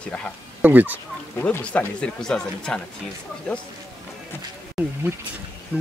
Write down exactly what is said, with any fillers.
kiraha ngwiki wowe gusa nizere kuzazana icyana cyiza umuti